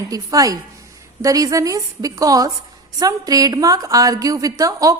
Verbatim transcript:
ninety-five. The reason is because some trademark argue with the